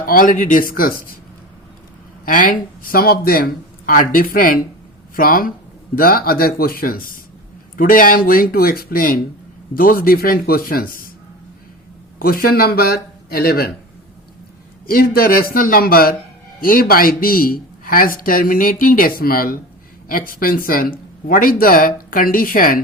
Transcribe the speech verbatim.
already discussed, and some of them are different from the other questions. Today I am going to explain those different questions. Question number eleven. If the rational number a by b has terminating decimal expansion, what is the condition